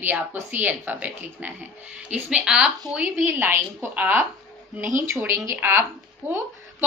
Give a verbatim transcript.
भी आपको सी अल्फाबेट लिखना है। इसमें आप कोई भी लाइन को आप नहीं छोड़ेंगे, आपको